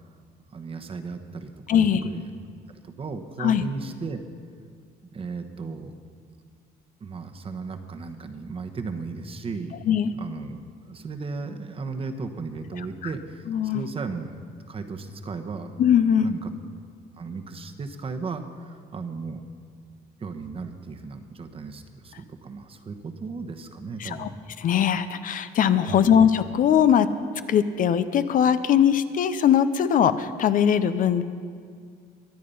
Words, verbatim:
あの、野菜であったりとか、ええ。肉であったりとかを小はい。分けにして、えっと、まあ、サランラップかなんかに巻いてでもいいですし、ええ。あの、それで、あの、冷凍庫に入れておいて、それさえも解凍して使えば、うんうん。何かあの、ミックスして使えば、あの、もう料理になるっていう風な状態にすするとか、まあ、そういうことですかね、多そう分。ですね。じゃあ、もう保はい。存食を、ま、作っておいて、小分けにして、その都度食べれる分